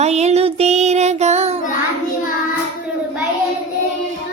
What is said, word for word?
బయలుదేరగా